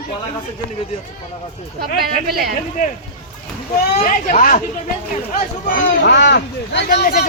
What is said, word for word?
কলা গাছে জেনে বেঁধে আছে কলা গাছে সব বেলা বেলা এই যে এই শুভ হ্যাঁ